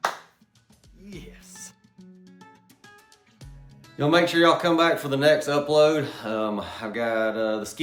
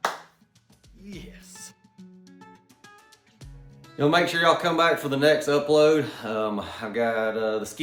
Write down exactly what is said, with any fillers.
Yes. Y'all make sure y'all come back for the next upload. Um, I've got uh, the ski